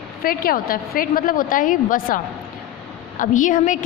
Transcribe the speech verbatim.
Fate क्या होता है? फेट मतलब होता है वसा। अब ये हमें